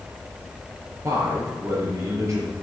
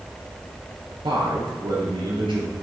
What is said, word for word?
five, whether the individual